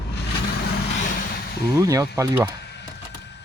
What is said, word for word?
Uuu, nie odpaliła.